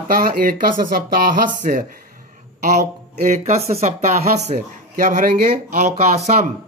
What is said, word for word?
अतः एकस्य सप्ताहस्य एकस्य सप्ताहस्य क्या भरेंगे अवकाशम।